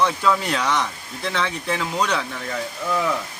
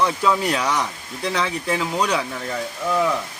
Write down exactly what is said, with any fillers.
Oh, Tommy, ah, kita nak kita nak murah nak gaya. Ah.